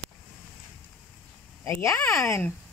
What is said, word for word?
Ayan.